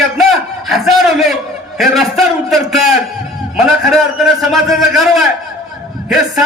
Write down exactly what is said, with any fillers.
हजारो लोक हे रस्त्यावर उतरतात. मला खऱ्या अर्थाने समाजाचा गर्व आहे. हे